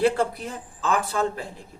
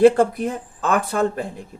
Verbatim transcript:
ये कब की है? आठ साल पहले की।